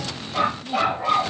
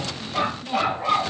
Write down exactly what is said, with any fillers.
(no speech)